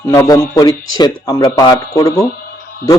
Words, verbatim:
নবম পরিচ্ছেদ আমরা পাঠ করব।